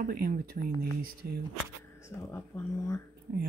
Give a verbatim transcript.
Probably in between these two. So up one more. Yeah.